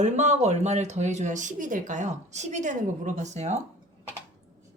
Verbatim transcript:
얼마하고 얼마를 더해줘야 십이 될까요? 십이 되는 거 물어봤어요.